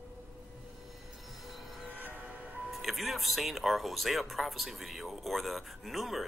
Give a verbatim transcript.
If you have seen our Hosea prophecy video or the numerous